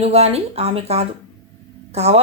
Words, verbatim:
నువ్వు గాని ఆమె కాదు. కావాలి